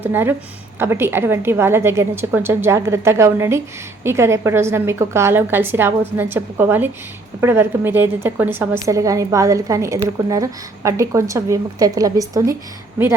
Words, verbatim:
ఉన్నారు కాబట్టి అటువంటి వాళ్ళ దగ్గర నుంచి కొంచెం జాగ్రత్తగా ఉండండి. ఇక రేపటి రోజున మీకు కాలం కలిసి రాబోతుందని చెప్పుకోవాలి. ఇప్పటి వరకు మీరు ఏదైతే కొన్ని సమస్యలు కానీ బాధలు కానీ ఎదుర్కొన్నారో వాటికి కొంచెం విముక్తి అయితే లభిస్తుంది. మీరు